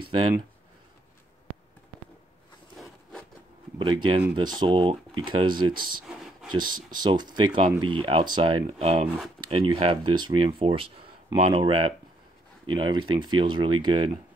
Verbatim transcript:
thin. But again, the sole, because it's just so thick on the outside, um, and you have this reinforced mono wrap, you know, everything feels really good.